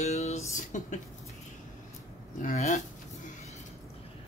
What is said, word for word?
Alright.